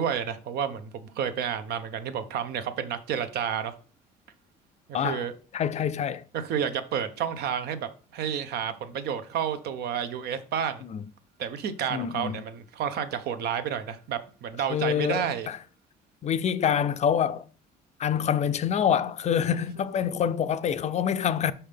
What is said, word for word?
ด้วยนะเพราะว่าเหมือนผมเคยไปอ่านมาเหมือนกันที่บอกทรัมป์เนี่ยเขาเป็นนักเจรจาเนาะก็อ่าคือใช่ใช่ใช่ก็คืออยากจะเปิดช่องทางให้แบบให้หาผลประโยชน์เข้าตัว ยู เอส บ้างอืมแต่วิธีการของเขาอืมอืมเนี่ยมันค่อนข้างจะโหดร้ายไปหน่อยนะแบบเหมือนเดาคือใจไม่ได้วิธีการเขาแบบ unconventional อ่ะคือถ้าเป็นคนปกติเขาก็ไม่ทำกัน